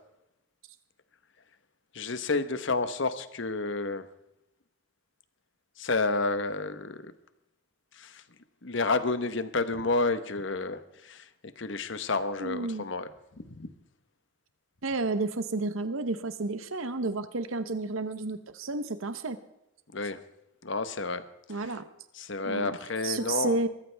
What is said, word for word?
j'essaye de faire en sorte que ça, les ragots ne viennent pas de moi et que, et que les choses s'arrangent Mm. autrement. Ouais. Et, euh, des fois c'est des ragots, des fois c'est des faits. Hein. De voir quelqu'un tenir la main d'une autre personne, c'est un fait. Oui, non, c'est vrai. Voilà. C'est vrai. Voilà. Après, Sur non. ces